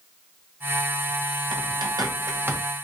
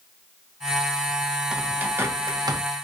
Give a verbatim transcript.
(no speech)